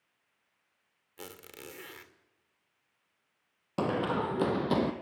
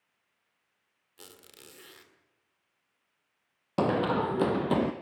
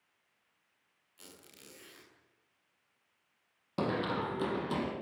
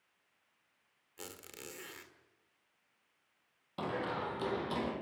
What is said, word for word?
(no speech)